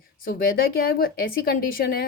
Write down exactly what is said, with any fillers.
so whether क्या है, वो ऐसी कंडीशन है